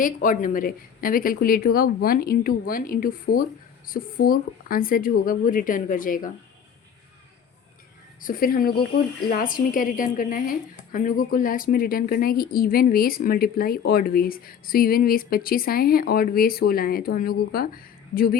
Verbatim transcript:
एक odd number है, यहाँ पे कैलकुलेट होगा one into one into four, so four answer जो होगा वो रिटर्न कर जाएगा। सो so, फिर हम लोगों को लास्ट में क्या रिटर्न करना है, हम लोगों को लास्ट में रिटर्न करना है कि even veg multiply odd veg. So even veg पच्चीस आए हैं, ऑड वेज सोलह आए हैं, तो हम लोगों का जो भी